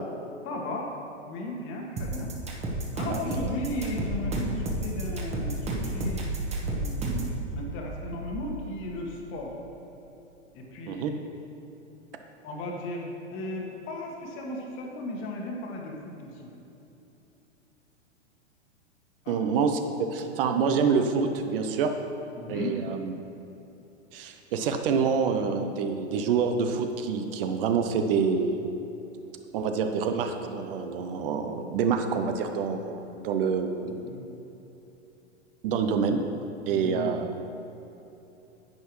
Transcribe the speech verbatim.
Ça va, oui, bien, très bien. Alors aujourd'hui, on va discuter d'un sujet qui m'intéresse énormément, qui est le sport. Et puis, mm-hmm. on va dire, euh, pas spécialement sur ça, mais j'aimerais bien parler de foot aussi. Euh, moi aussi, enfin, moi j'aime le foot, bien sûr. Et euh, il y a certainement euh, des, des joueurs de foot qui, qui ont vraiment fait des, on va dire, des remarques, dans, dans, des marques, on va dire, dans, dans, le, dans le domaine. Et euh,